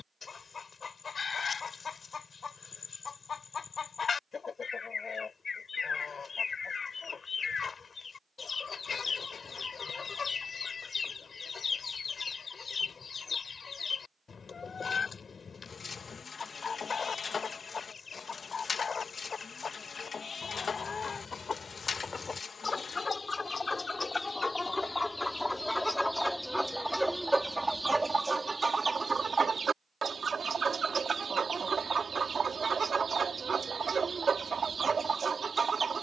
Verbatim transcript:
(no speech)